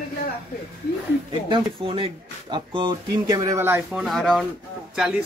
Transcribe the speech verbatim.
एकदम फोन है आपको तीन कैमरे वाला आईफोन अराउंड चालीस